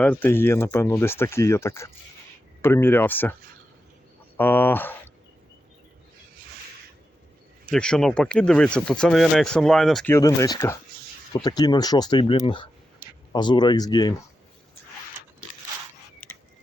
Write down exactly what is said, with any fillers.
Четвертий є, напевно, десь такий, я так примірявся. А якщо навпаки дивитися, то це, мабуть, як Sunline'овський одиничка. То такий нуль шість, блін, Azura X-Game.